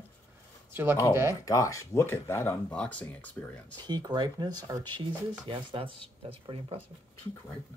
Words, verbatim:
It's your lucky oh day. Oh my gosh, look at that unboxing experience. Peak ripeness are cheeses. Yes, that's that's pretty impressive. Peak ripeness.